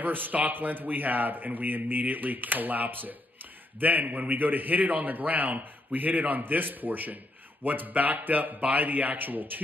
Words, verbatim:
whatever stock length we have, and we immediately collapse it. Then when we go to hit it on the ground, we hit it on this portion, what's backed up by the actual tube.